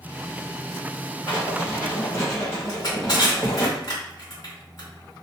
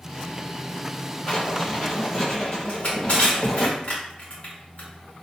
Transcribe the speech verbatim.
(no speech)